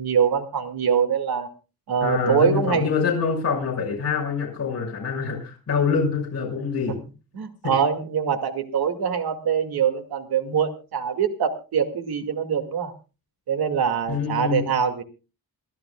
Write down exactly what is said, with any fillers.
nhiều, văn phòng nhiều nên là uh, À, tối dân văn cũng phòng nhưng mà hay. dân văn phòng là phải thể thao anh ạ, không là khả năng là đau lưng các thứ là cũng gì. Ờ, nhưng mà tại vì tối cứ hay o tê nhiều nên toàn về muộn, chả biết tập tiệc cái gì cho nó được nữa, thế nên là chả thể Ừm, thao gì.